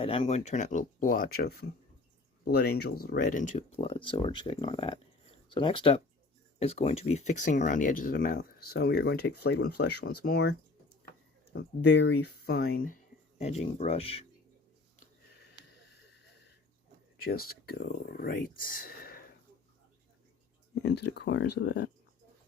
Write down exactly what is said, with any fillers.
And I'm going to turn that little blotch of Blood Angels red into blood, so we're just going to ignore that. So next up is going to be fixing around the edges of the mouth. So we are going to take Flayed One Flesh once more, a very fine edging brush. Just go right into the corners of it.